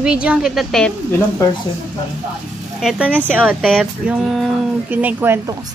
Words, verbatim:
Videohan kita, Tep. Ilang percent? Ito na si Otep, yung kinikwento ko sa